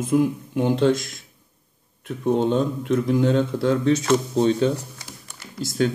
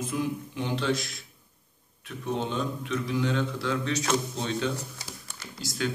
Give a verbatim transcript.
Uzun montaj tüpü olan türbinlere kadar birçok boyda istediğiniz